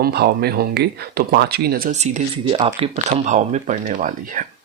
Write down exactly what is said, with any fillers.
भाव में होंगे तो पांचवी नज़र सीधे सीधे आपके प्रथम भाव में पड़ने वाली है।